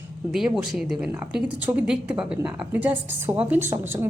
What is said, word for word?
দিয়ে বসিয়ে দেবেন। আপনি কিন্তু ছবি দেখতে পাবেন না, আপনি জাস্ট শোয়াবেন, সঙ্গে সঙ্গে